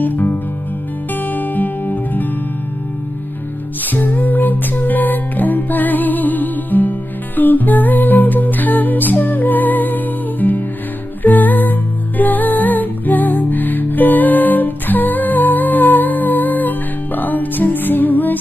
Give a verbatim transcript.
ฉันรักเธอมากเกินไปให้น้อยลงต้องทำเช่นไรรักรักรักรักเธอบอกฉันสิว่า